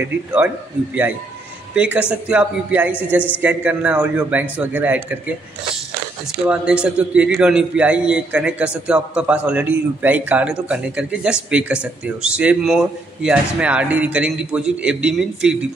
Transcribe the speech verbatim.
Credit और UPI पे कर सकते हो आप यूपीआई से, जैसे स्कैन करना और योर बैंक्स वगैरह ऐड करके। इसके बाद देख सकते हो क्रेडिट और यूपीआई ये कनेक्ट कर सकते हो, आपका पास ऑलरेडी यूपीआई कार्ड है तो कनेक्ट करके जस्ट पे कर सकते हो। सेव मोर या इसमें RD recurring deposit, FD mean fixed deposit.